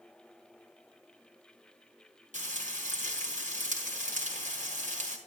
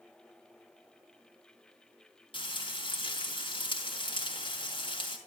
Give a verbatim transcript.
(no speech)